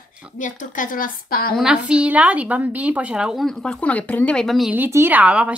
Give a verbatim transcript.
Mi ha toccato la spalla. Una fila di bambini, poi c'era qualcuno che prendeva i bambini, li tirava,